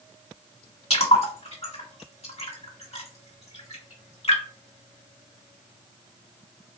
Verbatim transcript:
(no speech)